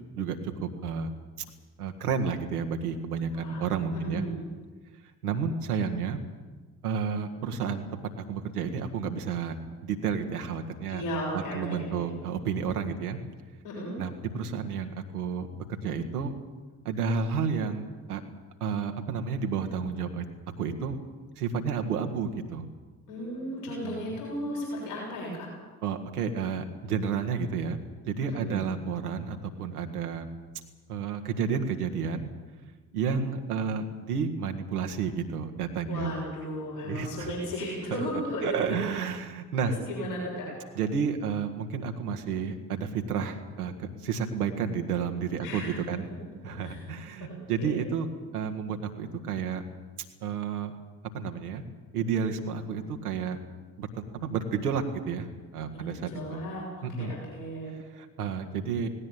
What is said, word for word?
Juga cukup, eee eee, keren lah gitu ya bagi kebanyakan orang mungkin ya. Namun sayangnya, eee, perusahaan tempat aku bekerja ini aku nggak bisa detail gitu ya, khawatirnya Iya, oke akan oke. membentuk, eee, opini orang gitu ya. Mhm. Nah, di perusahaan yang aku bekerja itu ada hal-hal yang, eee eee, apa namanya, di bawah tanggung jawab aku itu sifatnya abu-abu gitu. Mmm, contohnya itu seperti apa ya, Kak? Oh, oke, eee, generalnya gitu ya. Jadi ada Mhm. laporan ataupun ada, eee, kejadian-kejadian yang, eee, dimanipulasi gitu datanya. Waduh, emang sulit sih itu, iya. Nah, Terus gimana tuh, Kak? jadi, eee, mungkin aku masih ada fitrah, eee, ke sisa kebaikan di dalam diri aku gitu kan. Jadi Oke. itu, eee, membuat aku itu kayak, eee, apa namanya ya, idealisme aku itu kayak bertet apa, bergejolak gitu ya, eee, pada saat itu. Bergejolak, oke Mhm. oke. Eee, jadi